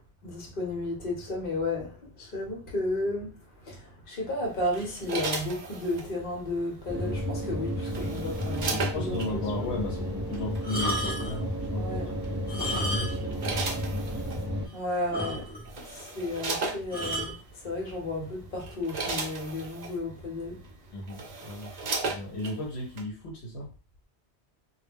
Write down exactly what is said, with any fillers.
disponibilité, tout ça, mais ouais, j'avoue que... Je sais pas, à Paris, s'il y a beaucoup de terrains de paddle, je pense que oui, parce que je dois faire... Je pense que je dois voir, ouais, bah c'est de plus en plus... Ouais, ouais, ouais. C'est assez... Euh... C'est vrai que j'en vois un peu de partout, enfin, des gens jouer au paddle. Mmh. Et le pote, tu disais qu'il foot, c'est ça?